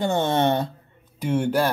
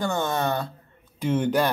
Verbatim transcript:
gonna do that.